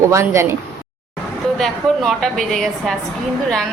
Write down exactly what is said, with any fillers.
ভগবান জানে। তো দেখো নটা বেজে গেছে, আজকে কিন্তু রান্না